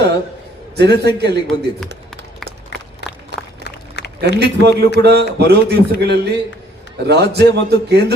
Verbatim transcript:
ಜನಸಂಖ್ಯೆ ಅಲ್ಲಿಗೆ ಬಂದಿತ್ತು. ಖಂಡಿತವಾಗ್ಲೂ ಕೂಡ ಬರೋ ದಿವಸಗಳಲ್ಲಿ ರಾಜ್ಯ ಮತ್ತು ಕೇಂದ್ರ